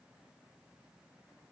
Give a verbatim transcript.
(no speech)